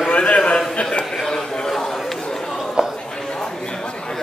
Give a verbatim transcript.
Teşekkür ederim.